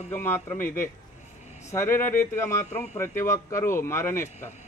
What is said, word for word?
మార్గం మాత్రమే ఇదే. శరీర రీతిగా మాత్రం ప్రతి ఒక్కరూ మరణిస్తారు.